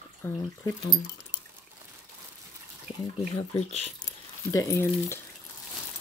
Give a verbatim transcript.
uh, clip-on. Okay, we have reached the end